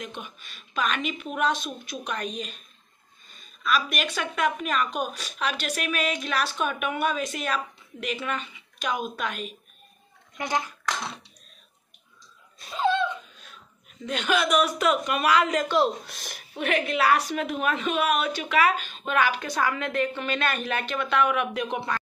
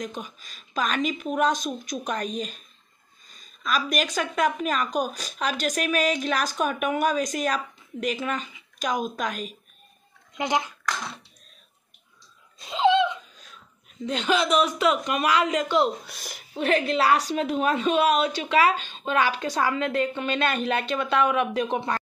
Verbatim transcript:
देखो पानी पूरा सूख चुका है, ये आप देख सकते हैं अपनी आंखों। अब जैसे ही मैं ये गिलास को हटाऊंगा वैसे ही आप देखना क्या होता है। देखो दोस्तों कमाल, देखो पूरे गिलास में धुआं धुआं हो चुका है और आपके सामने देख मैंने हिला के बताया और अब देखो